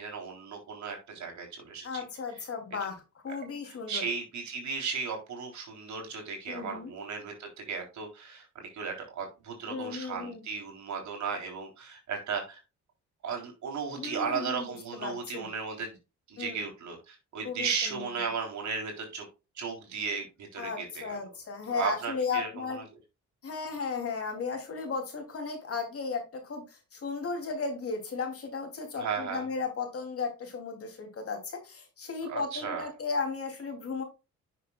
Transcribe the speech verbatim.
যেন অন্য কোনো একটা জায়গায় চলে এসেছি। আচ্ছা, আচ্ছা। এর বাহ! আ খুবই সুন্দর। সেই পৃথিবীর সেই অপরূপ সৌন্দর্য দেখে হুম, আমার হুম। মনের ভেতর থেকে এত মানে কি বলে একটা অদ্ভুত হুম, রকম হুম, হুম। শান্তি, উন্মাদনা এবং একটা অন অনুভূতি হুম, হুম, আলাদা হুম। রকম বুঝতে অনুভূতি পারছি। মনের মধ্যে হুম, জেগে উঠল। ওই খুবই দৃশ্য মনে সুন্দর। হয় আমার মনের ভেতর চোখ চোখ দিয়ে ভেতরে গেঁথে আচ্ছা, গেল। আচ্ছা। তো হ্যাঁ, আপনার আসলে কি এরকম আপনার কোনো কিছু? হ্যাঁ, হ্যাঁ, হ্যাঁ। আমি আসলে বছরখানেক আগেই একটা খুব সুন্দর জায়গায় গিয়েছিলাম। সেটা হচ্ছে হ্যাঁ, হ্যাঁ। চট্টগ্রামের আ পতেঙ্গা একটা সমুদ্র সৈকত আছে। সেই আচ্ছা, পতেঙ্গাতে আমি আসলে ভ্রমণ